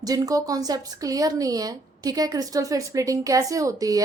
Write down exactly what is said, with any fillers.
जिनको concepts clear नहीं है, ठीक है, क्रिस्टल फिल्ड स्प्लिटिंग कैसे होती है,